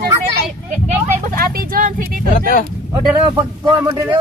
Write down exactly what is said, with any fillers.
Kay kay bus Ate John, si Tito John. O dala mo pagkuha mo dala.